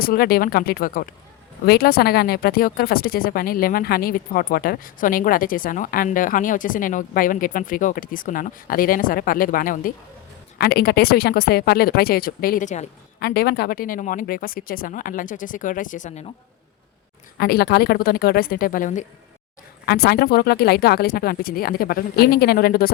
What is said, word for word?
సక్సెస్ఫుల్గా day one complete work out. Weight loss అనగానే ప్రతి ఒక్కరు ఫస్ట్ చేసే పని lemon honey with hot water. So నేను కూడా అదే చేశాను. అండ్ హనీ వచ్చేసి నేను బై వన్ గెట్ వన్ ఫ్రీగా ఒకటి తీసుకున్నాను. అది ఏదైనా సరే పర్లేదు, బాగానే ఉంది. అండ్ ఇంకా టేస్ట్ విషయానికి వస్తే పర్లేదు, ట్రై చేయొచ్చు, డైలీ ఇదే చేయాలి. అండ్ డే వన్ కాబట్టి నేను మార్నింగ్ బ్రేక్ఫాస్ట్ స్కిప్ చేశాను. అండ్ లంచ్ వచ్చేసి కర్డ్ రైస్ చేశాను నేను. అండ్ ఇలా ఖాళీ కడుపుతో కర్డ్ రైస్ తింటే భలే ఉంది. అండ్ సాయంత్రం ఫోర్ ఓ క్లాక్కి లైట్గా ఆకలిసినట్టు అనిపించింది. అందుకే బటర్ ఈవినింగ్కి నేను రెండు దోశ